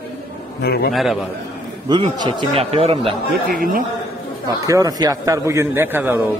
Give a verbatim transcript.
Merhaba. Merhaba. Buyurun. Çekim yapıyorum da. Ne çekimi? Bakıyorum fiyatlar bugün ne kadar oldu.